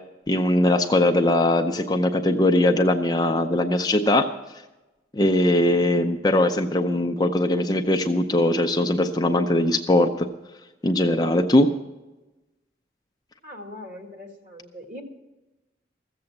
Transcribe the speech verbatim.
in un- nella squadra della- di seconda categoria della mia, della mia società, e- però è sempre un- qualcosa che mi è sempre piaciuto, cioè sono sempre stato un amante degli sport in generale. Tu? Ah, wow, interessante. Io